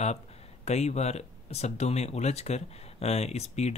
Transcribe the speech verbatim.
आप कई बार शब्दों में उलझकर स्पीड